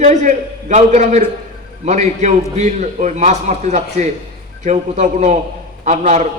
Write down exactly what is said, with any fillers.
গাঁও গ্রামের মানে কেউ বিল ওই মাছ মারতে যাচ্ছে, কেউ কোথাও কোনো আপনার